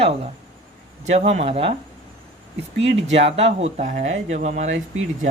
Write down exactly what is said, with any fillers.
क्या होगा, जब हमारा स्पीड ज़्यादा होता है, जब हमारा स्पीड